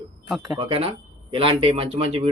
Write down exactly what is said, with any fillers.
ఓకేనా? ఇలాంటి మంచి మంచి